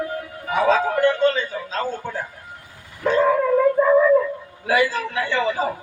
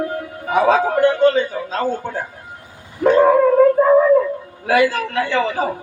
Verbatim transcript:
આવા કપડે તો લઈ જાવ નાવું પડે લઈ જાવ નહીં આવો